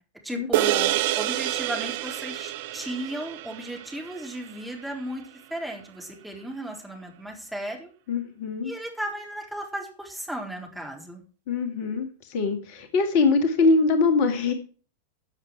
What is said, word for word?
É tipo, objetivamente vocês tinham objetivos de vida muito diferentes. Você queria um relacionamento mais sério e Uhum. ele estava ainda naquela fase de curtição, né, no caso. Uhum, sim. E assim, muito filhinho da mamãe.